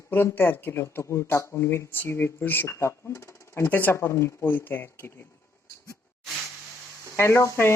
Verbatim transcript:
पुरण तयार केलं होतं गूळ टाकून, वेलची, वेलबुडशूप टाकून, आणि त्याच्यापासून ही पोळी तयार केलेली. Hello friend.